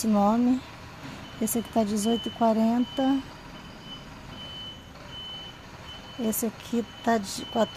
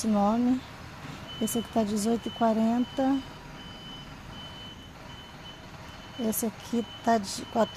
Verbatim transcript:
esse nome. Esse aqui tá dezoito e quarenta. Esse aqui tá de